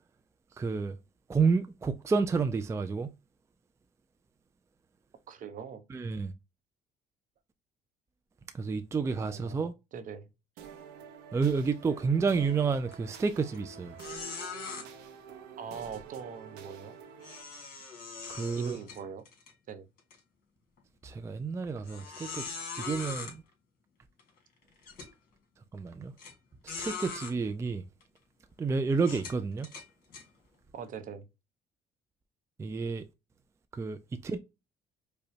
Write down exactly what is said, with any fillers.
그 공, 곡선처럼 돼 있어가지고. 그래요? 네. 그래서 이쪽에 가셔서 네네. 여기, 여기 또 굉장히 유명한 그 스테이크 집이 있어요. 아, 어떤 거예요? 그 이름이 뭐예요? 네. 제가 옛날에 가서 스테이크 이름은 잠깐만요. 스테이크 집이 여기 좀 여러 개 있거든요. 아, 네네. 이게 그 이태